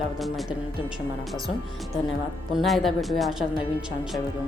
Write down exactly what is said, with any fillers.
त्याबद्दल मैत्रिणी तुमचे मनापासून धन्यवाद. पुन्हा एकदा भेटूया अशा नवीन छानशा व्हिडिओ.